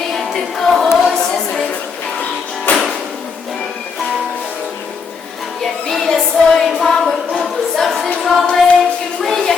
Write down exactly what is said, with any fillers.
Ти когось із них. Я біля своєї мами буду завжди маленьким.